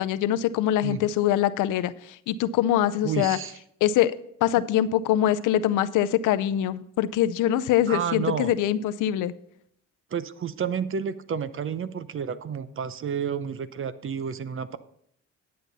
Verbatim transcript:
montañas. Yo no sé cómo la gente Mm. sube a la calera. ¿Y tú cómo haces? O Uy. sea, ese pasatiempo, ¿cómo es que le tomaste ese cariño? Porque yo no sé, se- Ah, siento que no. sería imposible. Pues justamente le tomé cariño porque era como un paseo muy recreativo, es en una